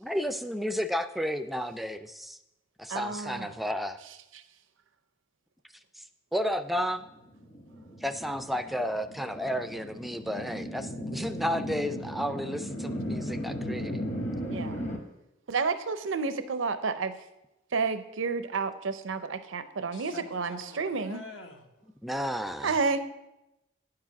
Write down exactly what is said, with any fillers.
I listen to music I create nowadays. That sounds kind of, Um, uh, what up, Dom? That sounds like uh, kind of arrogant of me, but hey, that's nowadays I only listen to music I create. yeah. Because I like to listen to music a lot, but I've figured out just now that I can't put on music while I'm streaming. Nah. Hi.